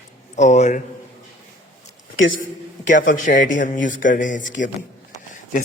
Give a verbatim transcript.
और किस क्या फंक्शनैलिटी हम यूज़ कर रहे हैं इसकी अभी।